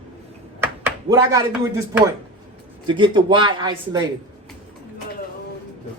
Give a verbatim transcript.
What I got to do at this point to get the Y isolated? You gotta, um,